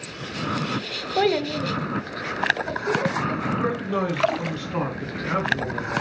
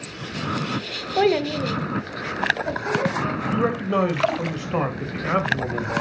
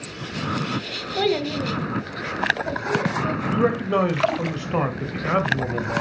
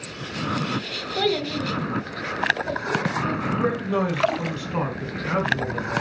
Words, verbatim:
Hola, amigo. You recognize from the start that the abnormal